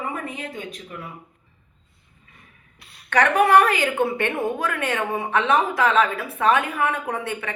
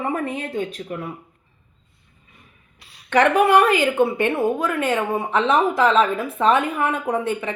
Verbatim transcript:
நம்ம நியத் வச்சுக்கணும். கர்ப்பமாக இருக்கும் பெண் ஒவ்வொரு நேரமும் அல்லாஹ் தாலாவிடம் சாலிஹான குழந்தை பிறக்க